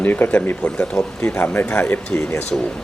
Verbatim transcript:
นี้ก็จะมีผลกระทบที่ทำให้ค่า เอฟ ที เนี่ยสูง